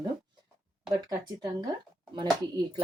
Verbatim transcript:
but ఖచ్చితంగా మనకి ఈ